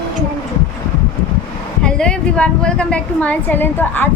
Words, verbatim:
Hello everyone, welcome back to my channel. তো আজ